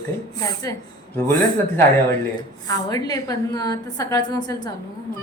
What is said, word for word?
जायचंय बोललेस ना ती साडी आवडली आवडले पण सकाळचं नसेल चालू